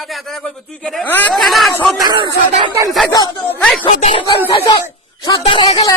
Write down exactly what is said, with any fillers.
তুই কেন সর্দার সর্দার কোন চাইছ এই সর্দার কোন চাইছ সর্দার হয়ে গেল